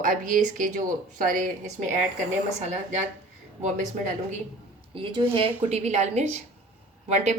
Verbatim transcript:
अब ये इसके जो सारे इसमें ऐड करने हैं मसाला जात वो मैं इसमें डालूँगी। ये जो है कुटी हुई लाल मिर्च वन टेबल